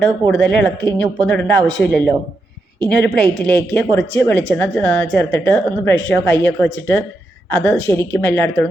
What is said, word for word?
കൂടുതൽ ഇളക്കി ഇനി ഉപ്പൊന്നും ഇടേണ്ട ആവശ്യമില്ലല്ലോ. ഇനി ഒരു പ്ലേറ്റിലേക്ക് കുറച്ച് വെളിച്ചെണ്ണ ചേർത്തിട്ട് ഒന്ന് ബ്രഷോ കൈയൊക്കെ വെച്ചിട്ട് അത് ശരിക്കും എല്ലായിടത്തോടും